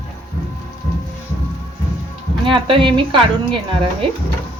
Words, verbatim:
आणि आता हे मी काढून घेणार आहे.